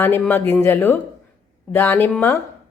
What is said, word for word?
దానిమ్మ గింజలు, దానిమ్మ